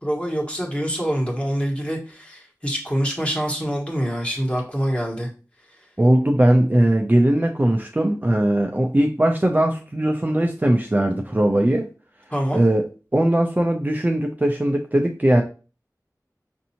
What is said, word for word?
Prova yoksa düğün salonunda mı? Onunla ilgili hiç konuşma şansın oldu mu ya? Şimdi aklıma geldi. Oldu, ben e, gelinle konuştum. E, o ilk başta dans stüdyosunda istemişlerdi provayı. Tamam. E, ondan sonra düşündük taşındık, dedik ki yani